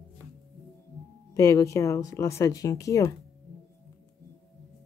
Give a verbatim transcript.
Pego aqui o laçadinho aqui, ó.